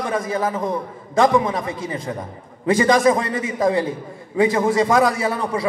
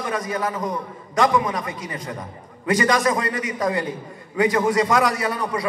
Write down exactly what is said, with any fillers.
رضی الله عنه دا په منافقین شدا وچ دا څه خو نه دي تا ویلي وچ حذیفه رضی الله عنه